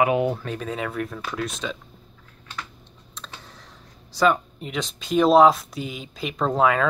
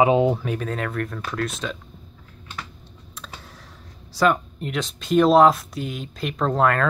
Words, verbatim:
model. Maybe they never even produced it. So you just peel off the paper liner.